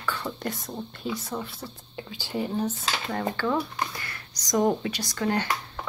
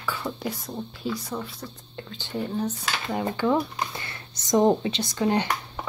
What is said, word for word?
cut this little piece off that's irritating us. There we go. So we're just going to